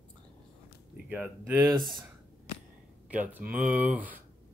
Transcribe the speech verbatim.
You got this, got the move.